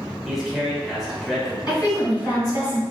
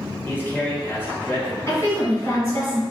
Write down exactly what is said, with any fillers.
He's carried as a dreadful. Everyone we found specimens.